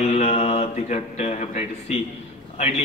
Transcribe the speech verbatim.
uh, they get uh, hepatitis C. Ideally